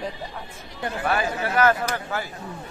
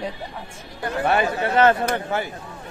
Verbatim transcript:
আছে ভাই টাকা সরক ভাই